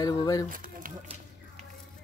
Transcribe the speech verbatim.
বাইরে বাইরে